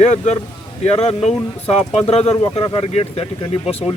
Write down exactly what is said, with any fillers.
हे जर तेरा नऊ सहा पंधरा जर वक्राकार गेट त्या ठिकाणी बसवले